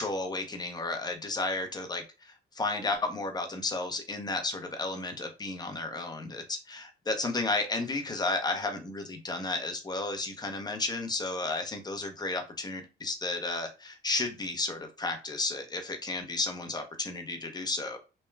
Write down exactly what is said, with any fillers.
spiritual awakening or a desire to like find out more about themselves in that sort of element of being on their own. It's that's something I envy because I, I haven't really done that as well as you kind of mentioned. So uh, I think those are great opportunities that uh, should be sort of practice uh, if it can be someone's opportunity to do so.